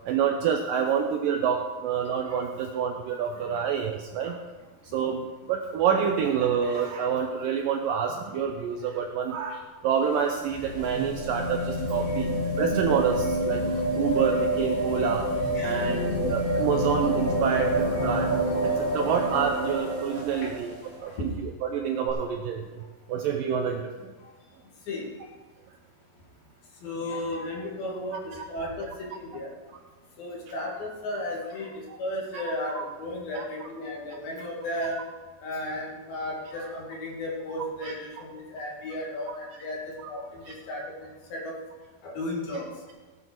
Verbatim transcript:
and not just I want to be a doc, uh, not want just want to be a doctor or I A S, right? So, but what do you think? Uh, I want to really want to ask your views about one problem I see that many startups just copy Western models like Uber became Ola and uh, Amazon inspired Flipkart, et cetera. What are your originality? What think you? What do you think about originality? What's your view on it? See, so when we talk about the startups in India, so startups are, as we discussed, uh, are growing rapidly, and uh, many of them uh, are just completing their post graduation, this M B A and all, and they are just opting this startup instead of doing jobs.